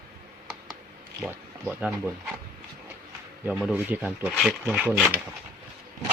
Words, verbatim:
บอร์ดบอร์ดด้านบนเดี๋ยวมาดูวิธีการตรวจเช็คเบื้องต้นเลยนะครับ